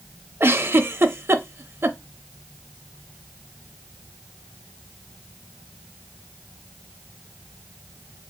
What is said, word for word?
(no speech)